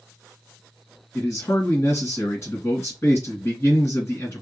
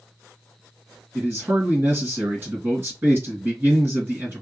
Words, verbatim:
It is hardly necessary to devote space to the beginnings of the enterprise.